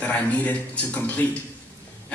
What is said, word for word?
that I needed to complete.